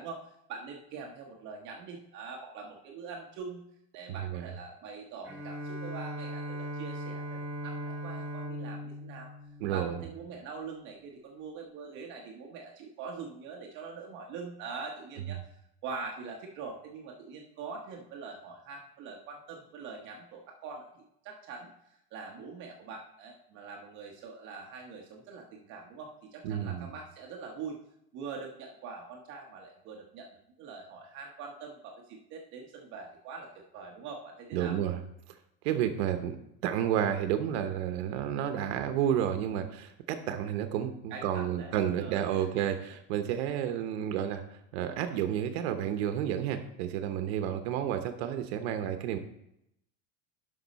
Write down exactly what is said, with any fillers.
đúng không? Bạn nên kèm theo một lời nhắn đi, á, hoặc là một cái bữa ăn chung để bạn có thể là bày tỏ cái cảm xúc với ba mẹ, rồi là chia sẻ năm tháng qua con đi làm như thế nào. À, con Rồi, thấy bố mẹ đau lưng này kia thì con mua cái ghế này thì bố mẹ chịu khó dùng nhớ để cho nó đỡ mỏi lưng. Đấy, tự nhiên nhá, ừm, quà thì là thích rồi, thế nhưng mà tự nhiên có thêm một cái lời hỏi han, cái lời quan tâm, cái lời nhắn của các con nữa thì chắc chắn là bố mẹ của bạn đấy, mà là một người sợ là hai người sống rất là tình cảm, đúng không? Thì chắc chắn là các ừm, bác sẽ rất là vui, vừa được nhận quà của con trai mà lại vừa được nhận được những cái lời hỏi han quan tâm vào cái dịp Tết đến xuân về thì quá là tuyệt vời, đúng không? Bạn thấy thế nào? đúng rồi. Cái việc mà tặng quà thì đúng là là là nó nó đã vui rồi, nhưng mà cách tặng thì nó cũng Cách tặng còn đấy, cần đúng đa rồi. ô kê, mình sẽ, ưm, gọi là, ờ, áp dụng những cái cách mà bạn vừa hướng dẫn ha. Thực sự là mình hy vọng là cái món quà sắp tới thì sẽ mang lại cái niềm